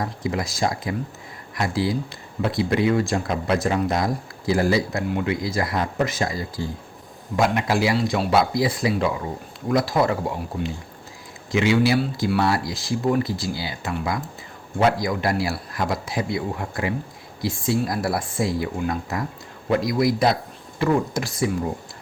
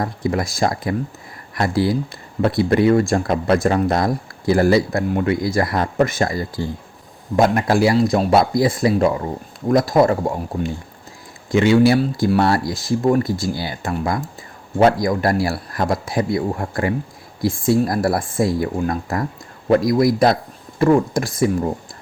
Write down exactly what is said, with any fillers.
kibla syakem hadin baki beriu jangka bajrang dal kila lek ban mudui ejahat persyak yaki bat nakaliang jong ba ps leng doru ula thor ka ba ongkum ni kiriuniam kimat ya shibon ki jing e tangba wat ya Daniel habat heb ya uhakrem ki sing andala sei ya unangta wat iwei dak trut tersimru